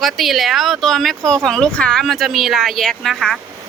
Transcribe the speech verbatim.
ปกติแล้วตัวแมคโครของลูกค้ามันจะมีลายแยกนะคะ